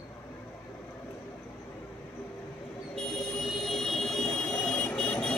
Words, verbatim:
(no speech)